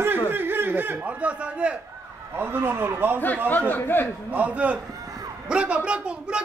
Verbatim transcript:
Yürü yürü yürü yürü. Arda sen de. Aldın onu oğlum. Aldın aldın. Aldın. Bırakma bırakma oğlum bırak.